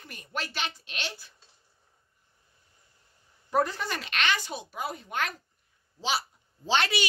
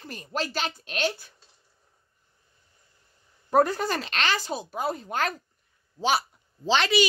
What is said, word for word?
me. Wait, that's it? Bro, this guy's an asshole, bro. Why, why, why did he